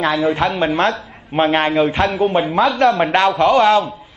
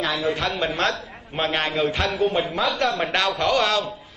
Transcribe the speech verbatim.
Ngày người thân mình mất, mà ngày người thân của mình mất đó, mình đau khổ không?